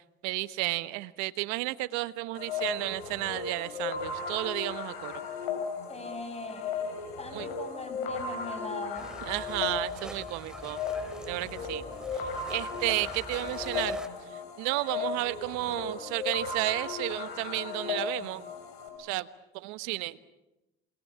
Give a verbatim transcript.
Me dicen, este, ¿te imaginas que todos estemos diciendo en la escena de Día de Santos? Todos lo digamos a coro. Sí, Muy, así como el de mermelada. ajá, eso es muy cómico. De verdad que sí. Este, ¿qué te iba a mencionar? No, vamos a ver cómo se organiza eso y vemos también dónde la vemos. O sea, como un cine.